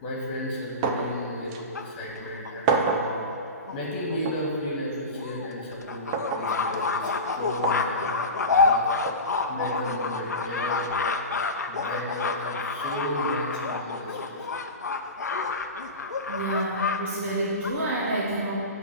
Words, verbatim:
My friends are beaming with excitement at the thought, making me the feel appreciate and secure. These places almost like kind of backup moment where that I can fully dance without restriction. Yeah, it's very true, and I think